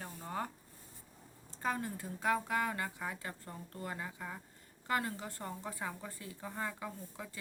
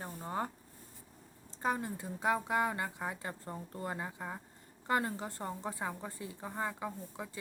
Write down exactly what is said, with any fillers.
เนาะเก้าหนึ่งถึงเก้าเก้านะคะจับสองตัวนะคะเก้าหนึ่งเก้าสองเก้าสามเก้าสี่เก้าห้าเก้าหกเก้าเจ็ด